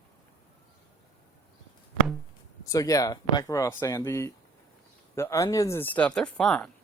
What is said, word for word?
So yeah, like what I was saying, the the onions and stuff, they're fine.